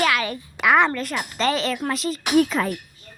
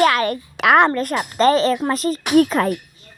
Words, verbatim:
আরেকটা আমরা সপ্তাহে এক মাসে কি খাই?